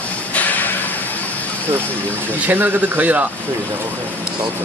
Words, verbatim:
这是原先。以前那个都可以了。这以前 OK， 刀子。